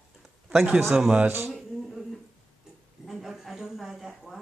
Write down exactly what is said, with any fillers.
Thank you so much. I don't buy that one.